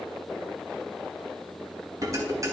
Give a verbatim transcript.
(no speech)